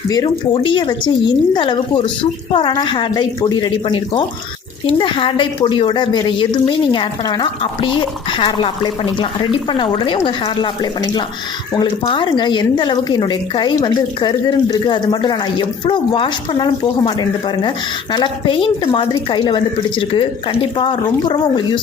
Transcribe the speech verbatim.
வெறும் பொடியை வச்சு இந்த அளவுக்கு ஒரு சூப்பரான ஹேர் டை பொடி ரெடி பண்ணியிருக்கோம். இந்த ஹேர் டை பொடியோட வேறு எதுவுமே நீங்கள் ஆட் பண்ண வேணாம், அப்படியே ஹேரில் அப்ளை பண்ணிக்கலாம். ரெடி பண்ண உடனே உங்கள் ஹேரில் அப்ளை பண்ணிக்கலாம். உங்களுக்கு பாருங்கள் எந்த அளவுக்கு என்னுடைய கை வந்து கருகருன்னு இருக்குது. அது மட்டும் இல்லை, நான் எவ்வளோ வாஷ் பண்ணாலும் போக மாட்டேன்னு பாருங்கள். நல்லா பெயிண்ட் மாதிரி கையில் வந்து பிடிச்சிருக்கு. கண்டிப்பாக ரொம்ப ரொம்ப உங்களுக்கு யூஸ்